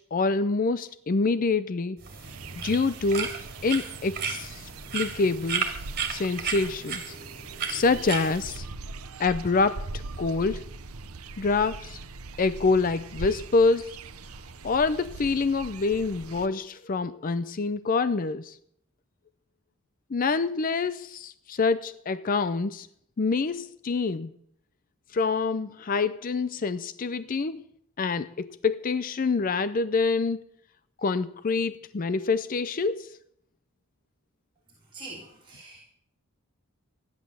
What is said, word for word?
almost immediately due to inexplicable sensations such as abrupt cold drafts, echo like whispers, or the feeling of being watched from unseen corners. Nonetheless, such accounts may stem from heightened sensitivity and expectation rather than concrete manifestations. See,